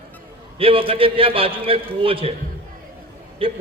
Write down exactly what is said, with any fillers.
એ વખતે ત્યાં બાજુમાં એક કૂવો છે.